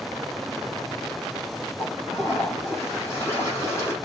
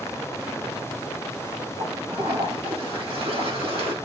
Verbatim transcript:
(no speech)